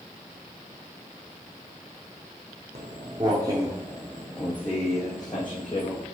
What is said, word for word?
walking with the extension cable.